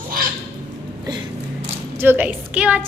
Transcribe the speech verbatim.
જો ગાઈસ કેવા